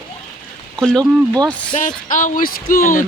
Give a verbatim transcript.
Columbus. That's our school.